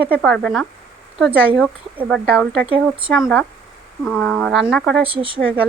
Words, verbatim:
খেতে পারবে না। তো যাই হোক, এবার ডাউলটাকে হচ্ছে আমরা রান্না করা শেষ হয়ে গেল।